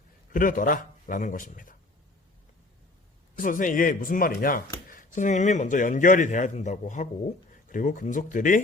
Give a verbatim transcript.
흐르더라 라는 것입니다. 그래서 선생님 이게 무슨 말이냐, 선생님이 먼저 연결이 돼야 된다고 하고, 그리고 금속들이